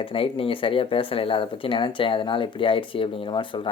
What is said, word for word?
நேற்று நைட் நீங்கள் சரியாக பேசலை, அதை பற்றி நினச்சேன், அதனால் இப்படி ஆயிடுச்சு அப்படிங்கிற மாதிரி சொல்கிறாங்க.